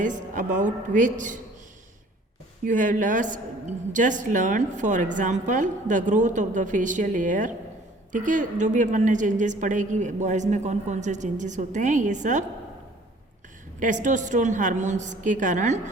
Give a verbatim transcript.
about which you have just learned. For example, the growth of the facial hair. ठीक है, जो भी अपन ने चेंजेस पढ़े कि बॉयज़ में कौन कौन से चेंजेस होते हैं, ये सब टेस्टोस्टेरोन हार्मोन्स के कारण